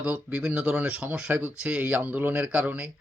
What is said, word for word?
বিভিন্ন ধরনের সমস্যায় ভুগছে এই আন্দোলনের কারণে।